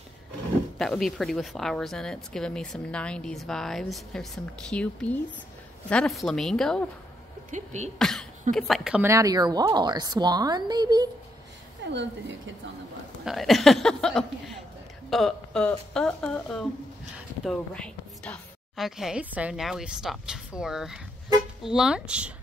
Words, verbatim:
That would be pretty with flowers in it. It's giving me some nineties vibes. There's some Kewpies. Is that a flamingo? It could be. It's like coming out of your wall, or a swan, maybe? I love the New Kids on the Block one. Uh, uh, uh, uh, uh. The right stuff. Okay, so now we've stopped for lunch.